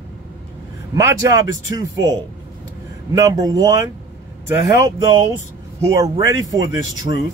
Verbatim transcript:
My job is twofold. Number one, to help those who are ready for this truth